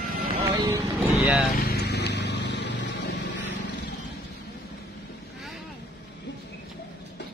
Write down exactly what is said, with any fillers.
Oh iya.